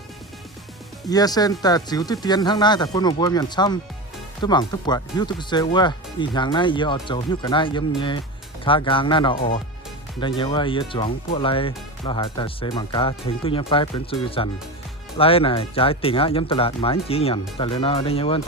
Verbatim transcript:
ia sen ta chiu ti tian hang nai ta pun mo bo mian cham tu mang tu kwat hiu tu se wa i hang nai ia o chou hiu ka nai yam nge kha gang na no o da ye wa ia chuang pu lai la ha ta se mang ka thing tu nya pai pen chu chan lai na chai ting a yam talat man chi nyan ta le na da ye wa